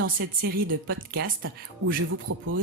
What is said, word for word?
dans cette série de podcasts où je vous propose